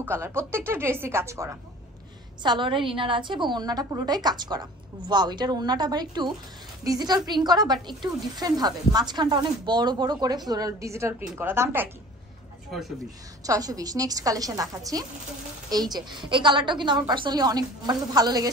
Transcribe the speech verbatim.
Colour, প্রত্যেকটা ড্রেসে কাজ করা। সালোয়ারের ইনার আছে এবং ওড়নাটা পুরোটাই কাজ করা। ওয়াও, এটার ওড়নাটা আবার একটু ডিজিটাল প্রিন্ট করা, বাট একটু ডিফারেন্ট ভাবে, মাঝখানটা অনেক বড় বড় করে ফ্লোরাল ডিজিটাল প্রিন্ট করা। দামটা কি? ছয়শো বিশ। নেক্সট কালেকশন দেখাচ্ছি, এই যে এই কালারটাও কিন্তু আমার পার্সোনালি অনেক মানে ভালো লেগেছে।